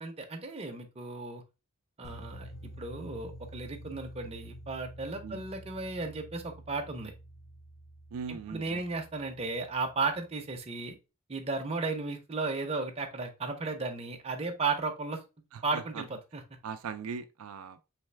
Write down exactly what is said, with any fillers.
అంతే. అంటే మీకు ఆహ్, ఇప్పుడు ఒక లిరిక్ ఉందనుకోండి. పాటల హ్మ్. పల్లకివై అని చెప్పేసి ఒక పాటుంది. హ్మ్. ఇప్పుడు హ్మ్. నేనేం జేస్తానంటే, ఆ పాటను తీసేసి, ఈ థర్మోడైనమిక్స్‌లో ఏదో ఒకటి అక్కడ కనపడేదాన్ని అదే పాట రూపంలో పాడుకుంటూ ఎళ్ళిపోతా. ఆ సంగీ ఆహ్,